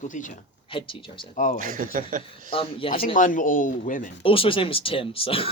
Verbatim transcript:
School teacher. Head teacher, I said. Oh, head teacher. um, yeah. I think name... mine were all women. Also, his name was Tim, so...